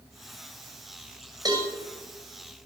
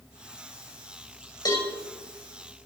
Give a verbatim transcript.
(no speech)